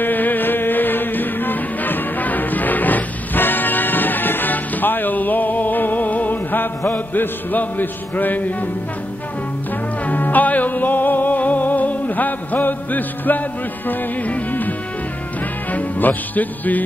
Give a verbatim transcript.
I alone have heard this lovely strain. I alone have heard this glad refrain. Must it be